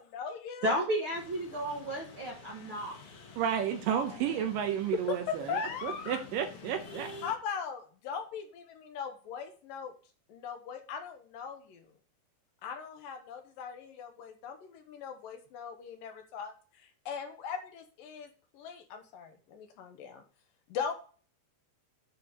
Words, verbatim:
Don't be asking me to go on WhatsApp. I'm not. Right. Don't be inviting me to WhatsApp. How about don't be leaving me no voice note, no voice. I don't know you. I don't have no desire to hear your voice. Don't be leaving me no voice note. We ain't never talked. And whoever this is, please. I'm sorry. Let me calm down. Don't.